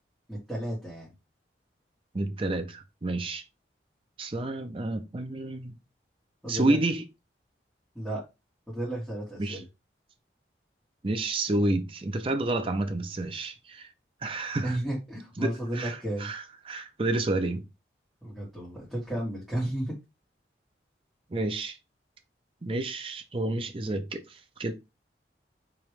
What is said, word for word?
من التلاتة يعني. من التلاتة ماشي. سلايم آه، آه، فاضل لك. سويدي. لا، فاضل لك ثلاث مش أسئلة. مش سويدي، انت بتعد غلط عامة بس ماشي. امال فاضل لك كام؟ فاضل لي سؤالين. بجد والله، طب كمل كمل. ماشي. مش هو مش إذا كده كده